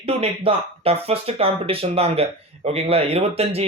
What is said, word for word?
To neck தான், toughest competition தான் அங்க. ஓகேங்களா, இருபத்தஞ்சு